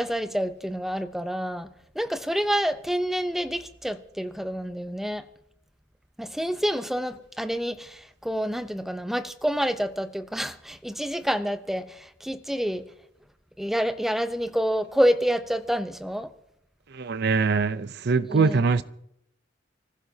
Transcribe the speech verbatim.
出されちゃうっていうのがあるから、なんかそれが天然でできちゃってる方なんだよね。先生もそのあれにこうなんていうのかな、巻き込まれちゃったっていうかいちじかんだってきっちり や, やらずにこう超えてやっちゃったんでしょ。もうねすっごい楽し